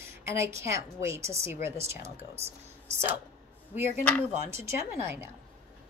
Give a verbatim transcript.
And I can't wait to see where this channel goes. So we are going to move on to Gemini now.